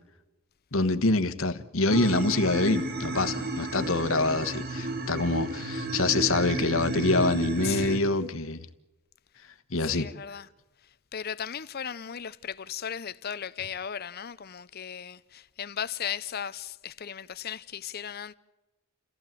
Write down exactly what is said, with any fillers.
donde tiene que estar. Y hoy en la música de hoy no pasa, no está todo grabado así. Está como, ya se sabe que la batería va en el medio, que y Sí, es así. verdad. Pero también fueron muy los precursores de todo lo que hay ahora, ¿no? Como que en base a esas experimentaciones que hicieron antes